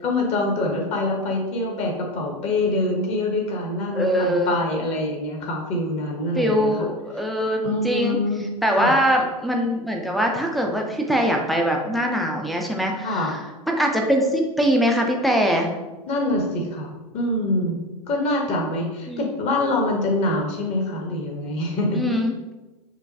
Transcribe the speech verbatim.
ก็มาจองตั๋วรถไฟเราไปเที่ยวแบกกระเป๋าเป้เดินเที่ยวด้วยกันนั่งเด้วยกันไปออ อะไรอย่างเงี้ยค่ะฟิลนั้นอะไรฟิลอย่างเงี้ยค่ะเอออืจริงมแต่ค่ะว่ามันเหมือนกับว่าถ้าเกิดว่าพี่แต่อยากไปแบบหน้าหนาวเงี้ยใช่ไหมค่ะ มันอาจจะเป็นสิ้นปีไหมคะพี่แต่นั่นน่ะสิค่ะอืมก็น่าจะไหมแต่อืมบ้านเรามันจะหนาวใช่ไหมคะหรือยังไง อืม